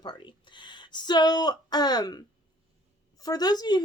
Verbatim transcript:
party. So, um, for those of you